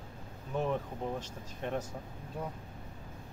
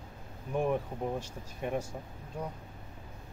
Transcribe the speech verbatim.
Много е хубава, ще ти хареса. Да.